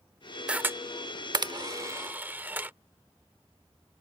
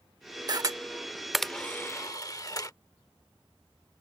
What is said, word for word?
(no speech)